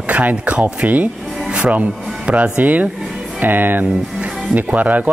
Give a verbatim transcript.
kind coffee from Brazil and Nicaragua.